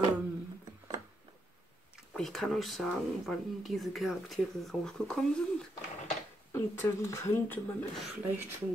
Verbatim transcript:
Ähm, ich kann euch sagen, wann diese Charaktere rausgekommen sind. Und dann könnte man es vielleicht schon